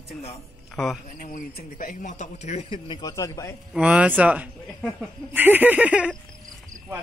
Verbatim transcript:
chừng đó ờ anh em ngồi chừng thì phải mò tao có thứ này có cho thì vậy wow sợ